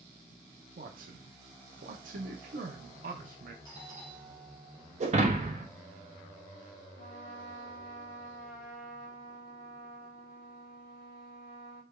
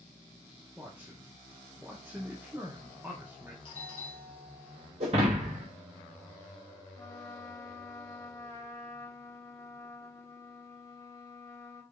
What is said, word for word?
Watson. Watson, if you're an honest man.